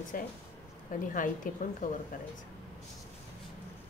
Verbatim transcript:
आहे आणि हा इथे पण कव्हर करायचा.